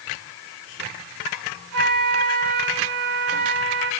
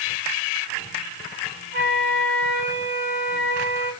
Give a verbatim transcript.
(no speech)